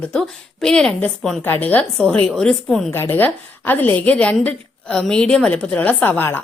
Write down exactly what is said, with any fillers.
കൊടുത്തു. പിന്നെ രണ്ട് സ്പൂൺ കടുക് സോറി ഒരു സ്പൂൺ കടുക് അതിലേക്ക് രണ്ട് മീഡിയം വലുപ്പത്തിലുള്ള സവാള